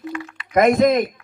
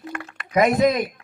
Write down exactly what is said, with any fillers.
कैसे